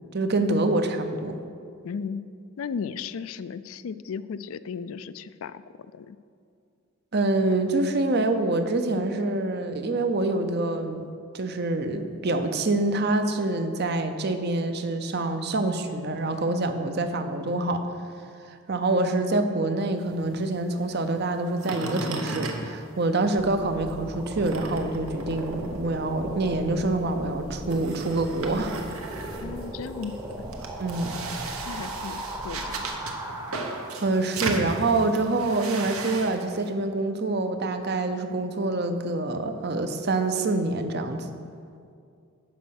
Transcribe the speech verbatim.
就是跟德国差不多。嗯，那你是什么契机会决定就是去法国的呢？嗯，就是因为我之前是因为我有一个就是表亲，他是在这边是上上学，然后跟我讲过在法国多好。然后我是在国内，可能之前从小到大都是在一个城市。我当时高考没考出去，然后我就决定我要念研究生的话，我要出出个国。哦，这样子，嗯。那还挺酷的。嗯，是，然后之后念完书了，就在这边工作，我大概就是工作了个呃三四年这样子。